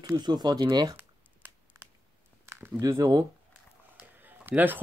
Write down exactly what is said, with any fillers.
tout sauf ordinaire. deux euros. Là, je crois